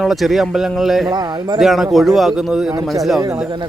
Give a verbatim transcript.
ചെറിയ അമ്പലങ്ങളിലെ ഇതാണ് ഒഴിവാക്കുന്നത് എന്ന് മനസ്സിലാവുന്നില്ല.